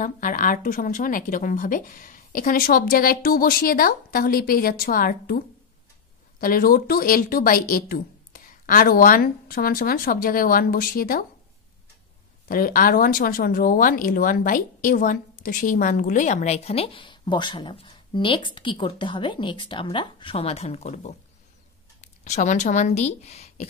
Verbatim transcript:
আর আর two সমান সমান একই রকম ভাবে এখানে সব জায়গায় টু বসিয়ে দাও, তাহলেই পেয়ে যাচ্ছ আর টু। তাহলে rho two L two by A two. R one সমান সমান সব জায়গায় ওয়ান বসিয়ে দাও, তাহলে আর ওয়ান সমান সমান rho one L one by A one. তো সেই মানগুলোই আমরা এখানে বসালাম। নেক্সট কি করতে হবে, নেক্সট আমরা সমাধান করব। সমান সমান দিই,